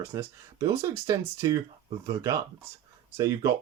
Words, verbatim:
but it also extends to the guns. So you've got